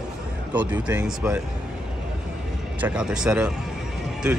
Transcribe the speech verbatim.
go do things, but check out their setup. Dude,